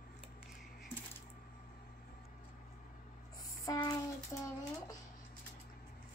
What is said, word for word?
Sorry I did it.